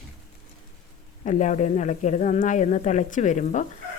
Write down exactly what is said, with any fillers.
എല്ലാം അവിടെ ഒന്ന് ഇളക്കിയെടുത്ത് നന്നായി ഒന്ന് തിളച്ച് വരുമ്പോൾ